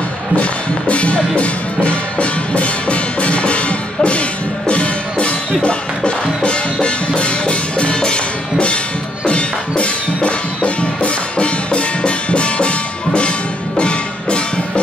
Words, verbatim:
(no speech)